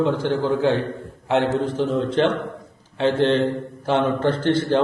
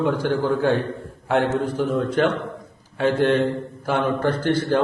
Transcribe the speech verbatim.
పరిచర్య కొరకై ఆయన పిలుస్తూనే వచ్చాం. అయితే తాను ట్రస్టీస్